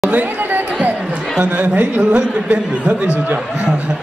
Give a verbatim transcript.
Een hele leuke bende. Een, een hele leuke bende, dat is het ja.